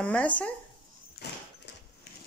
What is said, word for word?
μέσα.